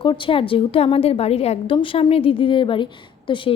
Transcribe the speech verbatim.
করছে। আর যেহেতু আমাদের বাড়ির একদম সামনে দিদিদের বাড়ি, তো সেই